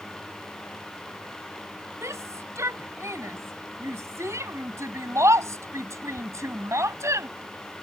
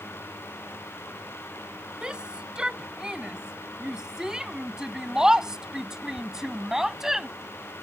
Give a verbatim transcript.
Mister Penis, you seem to be lost between two mountains.